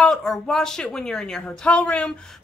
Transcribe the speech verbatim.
out or wash it when you're in your hotel room.